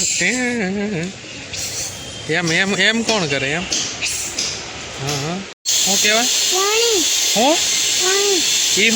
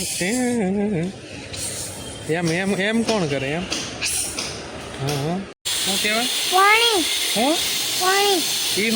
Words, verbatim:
એમ એમ એમ કોણ કરે એમ? હા હા શું કહેવાય? હું